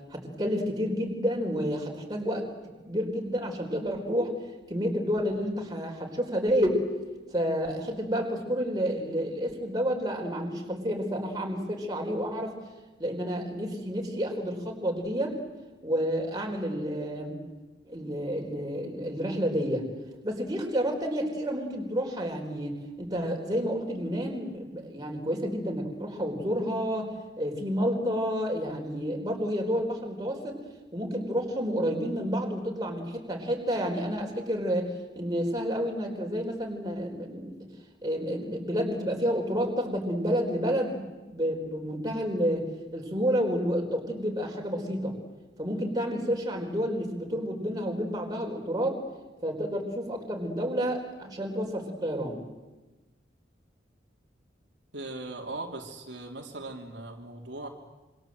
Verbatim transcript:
هتتكلف كتير جدا وهتحتاج وقت كبير جدا عشان تقدر تروح كميه الدول اللي انت هتشوفها ديت. فحته بقى الباسبور الاسود دوت لا انا ما عنديش خلفيه، بس انا هعمل سيرش عليه واعرف، لان انا نفسي نفسي اخد الخطوه ديت واعمل ال ال ال الرحله ديت. بس في اختيارات ثانيه كتيره ممكن تروحها، يعني انت زي ما قلت اليونان يعني كويسه جدا انك تروحها وتزورها، في مالطا يعني برضه هي دول البحر المتوسط وممكن تروحهم قريبين من بعض وتطلع من حته لحته. يعني انا افتكر ان سهل قوي انك زي مثلا بلاد بتبقى فيها قطارات تاخدك من بلد لبلد بمنتهى السهوله والتوقيت بيبقى حاجه بسيطه، فممكن تعمل سيرش عن الدول اللي بتربط بينها وبين بعضها القطارات فتقدر تشوف اكتر من دوله عشان توفر في الطيران. اه بس مثلا موضوع